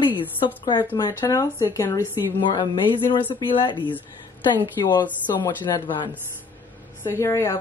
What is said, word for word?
Please subscribe to my channel so you can receive more amazing recipes like these. Thank you all so much in advance. So here I have